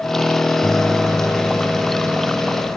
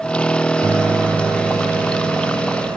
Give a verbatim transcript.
(no speech)